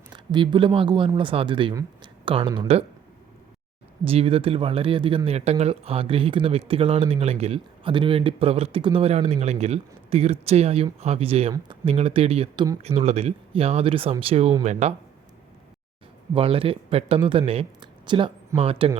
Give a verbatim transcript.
വിപുലമാകുവാനുള്ള സാധ്യതയും കാണുന്നുണ്ട്. ജീവിതത്തിൽ വളരെയധികം നേട്ടങ്ങൾ ആഗ്രഹിക്കുന്ന വ്യക്തികളാണ് നിങ്ങളെങ്കിൽ, അതിനുവേണ്ടി പ്രവർത്തിക്കുന്നവരാണ് നിങ്ങളെങ്കിൽ തീർച്ചയായും ആ വിജയം നിങ്ങളെ തേടി എത്തും എന്നുള്ളതിൽ യാതൊരു സംശയവും വേണ്ട. വളരെ പെട്ടെന്ന് തന്നെ ചില മാറ്റങ്ങൾ